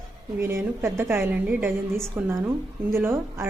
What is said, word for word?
ఇవి నేను పెద్ద కాయలండి, డజన్ తీసుకున్నాను. ఇందులో అర